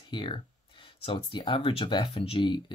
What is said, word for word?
here. So it's the average of f and g